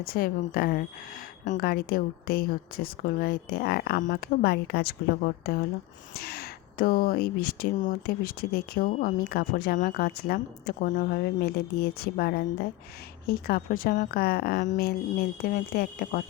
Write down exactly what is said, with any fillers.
আছে এবং তার গাড়িতে উঠতেই হচ্ছে, স্কুল গাড়িতে। আর আমাকেও বাড়ির কাজগুলো করতে হলো। তো এই বৃষ্টির মধ্যে, বৃষ্টি দেখেও আমি কাপড় জামা কাচলাম। তো কোনোভাবে মেলে দিয়েছি বারান্দায়। এই কাপড় জামা কা মেল মেলতে মেলতে একটা কথা